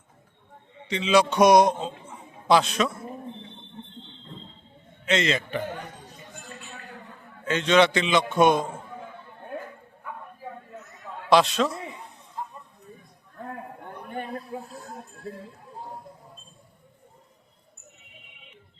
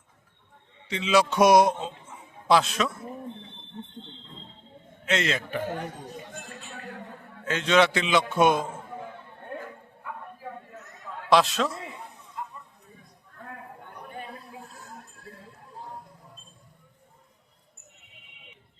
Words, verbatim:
তিন লক্ষ পাঁচশো, এই একটা, এই জোড়া তিন লক্ষ পাঁচশো,